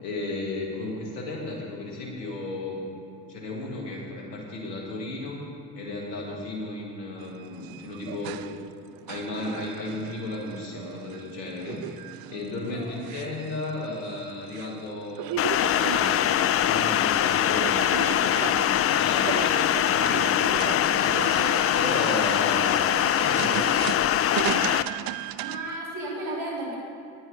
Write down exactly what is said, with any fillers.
E con questa tenda, tipo per esempio, ce n'è uno che è partito da Torino ed è andato fino in um, fino tipo ai, mar- ai, ai confini con la Russia, una cosa del genere, e dormendo in tenda, uh, arrivando